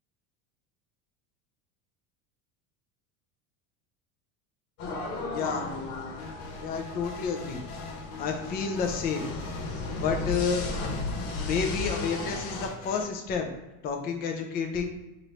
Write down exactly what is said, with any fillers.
Yeah, yeah, I totally agree. I feel the same. But uh, maybe awareness is the first step. Talking, educating,